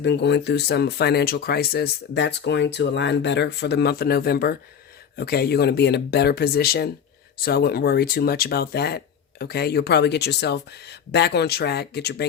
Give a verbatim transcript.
been going through some financial crisis. That's going to align better for the month of November. Okay, you're going to be in a better position, so I wouldn't worry too much about that. Okay, you'll probably get yourself back on track, get your bank